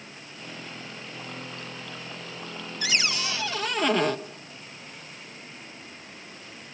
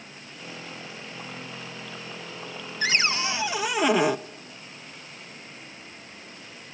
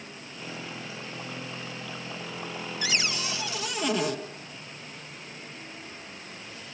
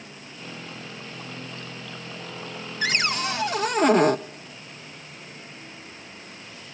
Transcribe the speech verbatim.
(no speech)